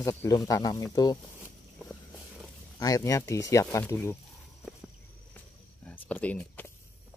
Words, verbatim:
Sebelum tanam itu airnya disiapkan dulu. Nah, seperti ini.